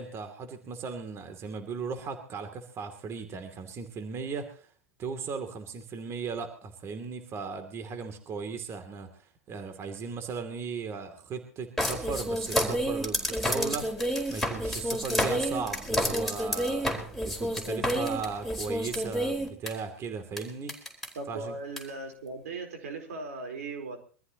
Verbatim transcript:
انت حاطط مثلا زي ما بيقولوا روحك على كف عفريت، يعني خمسين في المية توصل وخمسين في المية لأ، فاهمني؟ فدي حاجة مش كويسة. احنا يعني عايزين مثلا ايه خطة سفر، بس السفر للدولة ما يكونش السفر ليها صعب، ويكون تكلفة كويسة بتاع كده، فاهمني؟ طب فعشان السعودية تكلفها ايه؟